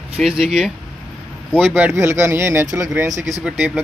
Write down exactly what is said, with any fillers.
face देखिए, कोई bat भी हल्का नहीं है, नेचुरल ग्रेन से किसी पे टेप लग